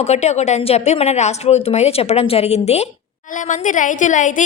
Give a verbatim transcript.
ఒకటి ఒకటి అని చెప్పి మన రాష్ట్ర ప్రభుత్వం అయితే చెప్పడం జరిగింది. చాలా మంది రైతులు అయితే